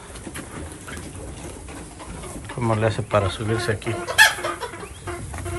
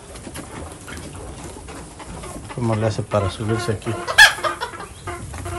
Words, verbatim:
¿Cómo le hace para subirse aquí?